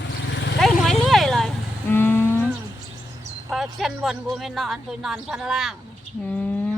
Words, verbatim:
ได้น้อยเรื่อยเลยอืมเพราะฉันบนกูไม่นอนตัวนอนชั้นล่างอืม